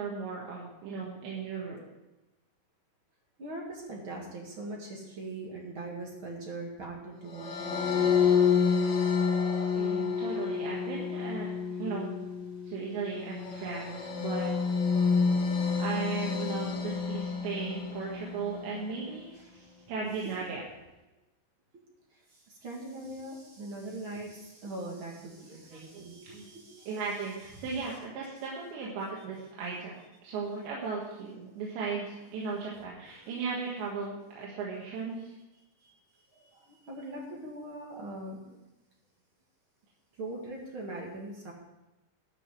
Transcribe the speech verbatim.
or more, uh, you know, in Europe? Europe is fantastic, so much history and diverse culture packed into one continent. Mm, totally. I've been, uh, you know, to Italy and France, but I would love to see Spain, Portugal, and maybe Scandinavia. Scandinavia, the Northern Lights, oh, that would be amazing. Imagine. So yeah, that's definitely a bucket list item. So what about you? Besides, you know, Japan, any other travel aspirations? I would love to do a um, road trip through American South.